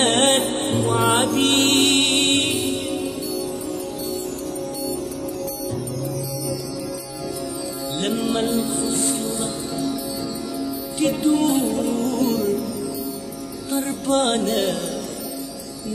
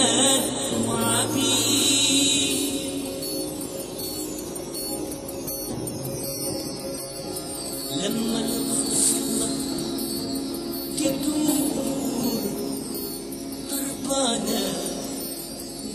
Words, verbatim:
لما الخصلة تدور طربانة